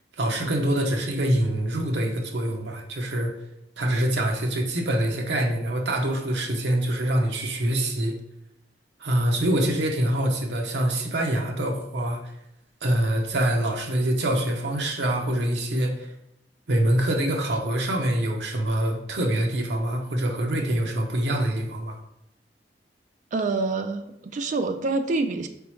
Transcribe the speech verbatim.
老师更多的只是一个引入的一个作用吧，就是他只是讲一些最基本的一些概念，然后大多数的时间就是让你去学习啊，所以我其实也挺好奇的，像西班牙的话，呃，在老师的一些教学方式啊，或者一些每门课的一个考核上面有什么特别的地方吗？或者和瑞典有什么不一样的地方吗？呃，就是我大概对比。